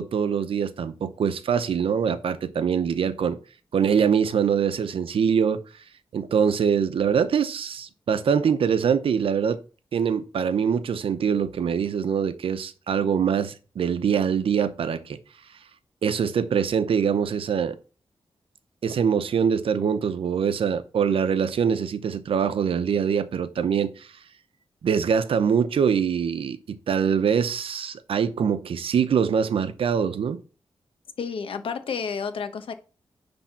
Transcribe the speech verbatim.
todos los días tampoco es fácil, ¿no? Aparte también lidiar con, con ella misma no debe ser sencillo. Entonces, la verdad es bastante interesante y la verdad tiene para mí mucho sentido lo que me dices, ¿no? De que es algo más del día al día para que eso esté presente, digamos, esa, esa emoción de estar juntos o, esa, o la relación necesita ese trabajo del día a día, pero también desgasta mucho y, y tal vez hay como que ciclos más marcados, ¿no? Sí, aparte otra cosa